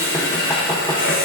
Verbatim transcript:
(no speech)